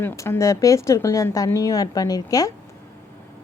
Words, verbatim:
அந்த பேஸ்ட் இருக்கும் இல்லையா, அந்த தண்ணியும் ஆட் பண்ணியிருக்கேன்.